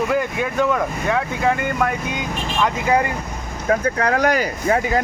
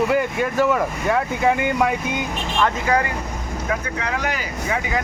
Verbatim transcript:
उभे गेट जवळ या ठिकाणी माहिती अधिकारी त्यांचे कार्यालय आहे या ठिकाणी